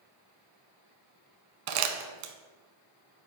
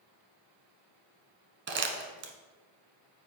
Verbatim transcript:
(no speech)